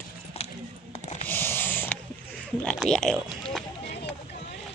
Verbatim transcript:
Lari ayo.